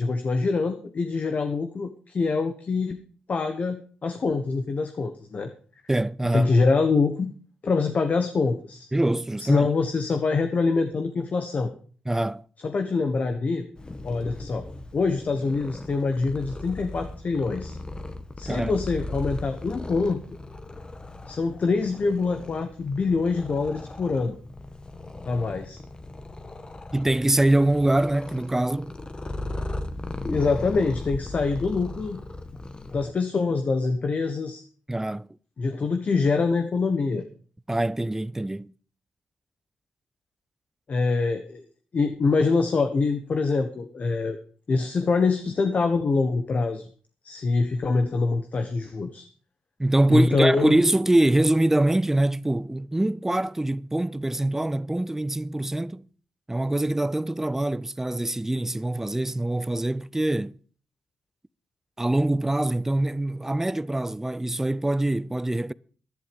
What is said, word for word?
continuar girando e de gerar lucro, que é o que paga as contas, no fim das contas, né? É, Tem que aham. gerar lucro para você pagar as contas. Justo, Senão justamente. você só vai retroalimentando com inflação. Aham. Só para te lembrar ali, olha só, hoje os Estados Unidos tem uma dívida de trinta e quatro trilhões. Se Caramba. você aumentar um ponto, são três vírgula quatro bilhões de dólares por ano a mais. E tem que sair de algum lugar, né? Que no caso. Exatamente, tem que sair do lucro das pessoas, das empresas, Ah, de tudo que gera na economia. ah, entendi, entendi. É, e imagina só, e, por exemplo, é, isso se torna insustentável no longo prazo, se ficar aumentando muito a taxa de juros. Então, por, então é por Então, isso que, resumidamente, né? Tipo, um quarto de ponto percentual, né? Ponto vinte e cinco por cento é uma coisa que dá tanto trabalho para os caras decidirem se vão fazer, se não vão fazer, porque a longo prazo, então, né, a médio prazo, vai, isso aí pode, pode representar